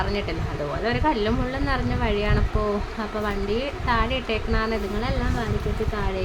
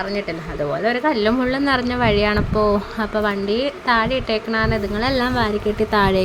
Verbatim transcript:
അറിഞ്ഞിട്ടില്ല. അതുപോലെ ഒരു കല്ലും മുള്ളും നിറഞ്ഞ വഴിയാണിപ്പോൾ. അപ്പോൾ വണ്ടി താഴെ ഇട്ടേക്കണ നിങ്ങളെല്ലാം വാരിക്കെട്ടി താഴെ